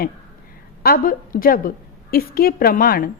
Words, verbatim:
अब जब इसके प्रमाण